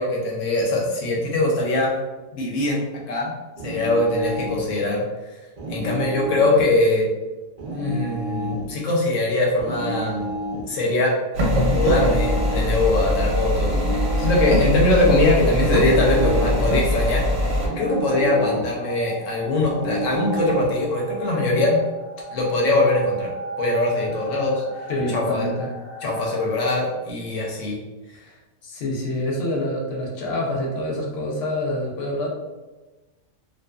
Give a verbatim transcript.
lo que tendría, o sea, si a ti te gustaría vivir acá, sería algo que tendrías que considerar. En cambio, yo creo que mm, sí consideraría de forma seria mudarme de nuevo a Tarapoto. Siento que en términos de comida, que también sería tal vez lo que más podría extrañar, creo que podría aguantarme algunos pla- algún que otro platillo, porque creo que la mayoría lo podría volver a encontrar. Voy a probar de todos lados, Pero chaufa, igual. chaufa se preparar y así. Sí, sí, eso de, la- de las chafas y todas esas cosas, pues, la verdad,